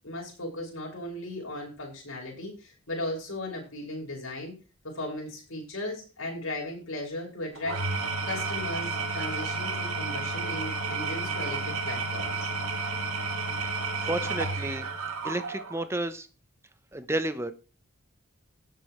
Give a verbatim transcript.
must focus not only on functionality but also on appealing design, performance features, and driving pleasure to attract customers transitioning from combustion en- engines to electric platforms. Fortunately, electric motors uh, deliver